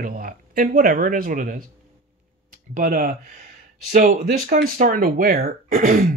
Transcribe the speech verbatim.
a lot. And whatever, it is what it is. But, uh, so this gun's starting to wear.